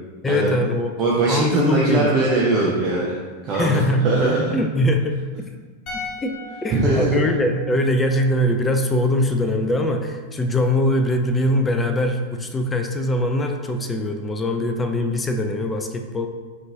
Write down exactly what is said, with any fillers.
Evet Evet, evet. o ba- Mantıklı bir Washington'dakiler bile yaklaşım. demiyordur yani kanka. Öyle. Öyle gerçekten öyle. Biraz soğudum şu dönemde ama şu John Wall ve Bradley Beal'ın beraber uçtuğu kaçtığı zamanlar çok seviyordum. O zaman bir de tam benim lise dönemi basketbol.